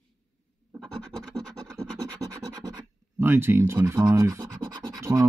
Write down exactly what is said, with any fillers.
nineteen, twenty-five, twelve.